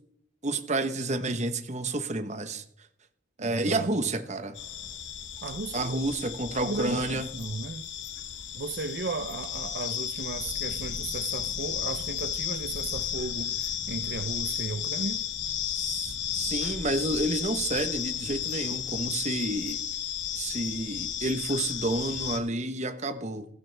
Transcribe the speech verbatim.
os países emergentes que vão sofrer mais. É, e a Rússia, cara? A Rússia? A Rússia contra a Ucrânia. Não, né? Você viu a, a, as últimas questões do cessar-fogo, as tentativas de cessar-fogo entre a Rússia e a Ucrânia? Sim, mas eles não cedem de jeito nenhum, como se, se ele fosse dono ali e acabou.